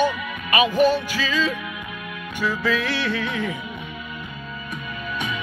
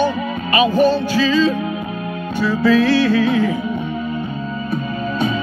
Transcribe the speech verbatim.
I want you to be